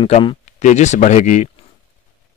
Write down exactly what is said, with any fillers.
Income तेजी से बढ़ेगी।